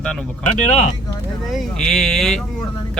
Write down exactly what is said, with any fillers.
ਤੁਹਾਨੂੰ ਵਿਖਾ ਡੇਰਾ ਇਹ